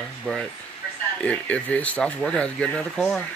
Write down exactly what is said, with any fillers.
But if, if it stops working, I have to get another car.